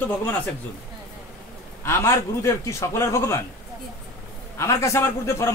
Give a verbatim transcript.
তো ভগবান আছে একজন। আমার গুরুদেব কি সকলের ভগবান? আমার কাছে আমার গুরুদেব